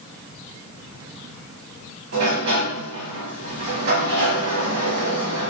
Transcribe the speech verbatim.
(no speech)